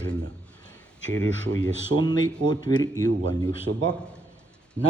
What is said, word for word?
Через що є сонний отвір і у ванні в собак.